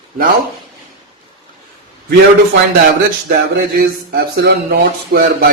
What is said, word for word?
Now we have to find the average. The average is epsilon naught square by